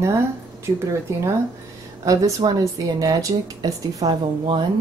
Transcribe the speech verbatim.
Jupiter Athena. Uh, this one is the Enagic S D five oh one.